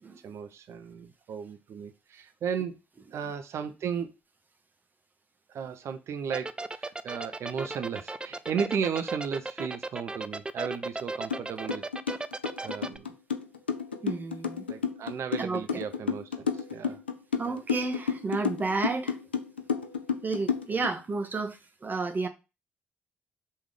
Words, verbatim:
each emotion home to me. And uh, something uh, something like uh, emotionless. Anything emotionless feels home to me. I will be so comfortable with um, Mm. like unavailability Okay. of emotions. Yeah. Okay. Not bad. Well, yeah, most of uh, the